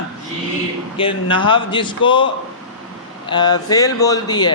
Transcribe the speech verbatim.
कि नहव जिसको फ़ेल बोलती है